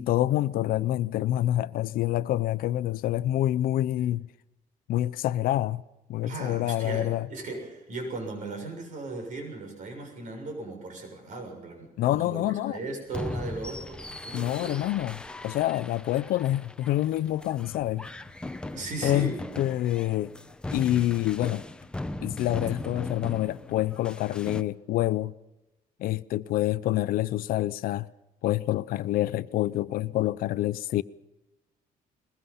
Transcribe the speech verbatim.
Todos juntos realmente, hermano. Así es la comida que en Venezuela es muy, muy, muy exagerada. Muy Ah, exagerada, la hostia, verdad. es que yo cuando me lo has empezado a decir me lo estaba imaginando como por separado, en plan, No, una no, no, hamburguesa de no. esto, una de lo otro. No, hermano. O sea, la puedes poner en un mismo pan, ¿sabes? Sí, sí. Este, y bueno, la verdad es todo eso, hermano. Mira, puedes colocarle huevo, este, puedes ponerle su salsa, puedes colocarle repollo, puedes colocarle sí.